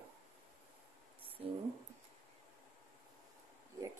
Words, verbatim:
Assim. E aqui.